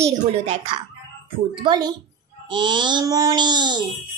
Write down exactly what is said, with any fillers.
এর হলো দেখা। ভূত বলে, এই মনে